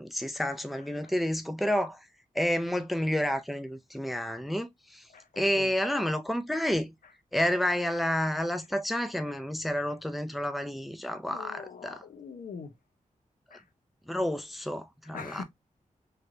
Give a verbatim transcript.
si sa, insomma, il vino tedesco, però è molto migliorato negli ultimi anni. E allora me lo comprai e arrivai alla, alla stazione che mi, mi si era rotto dentro la valigia, guarda, No. rosso, tra l'altro.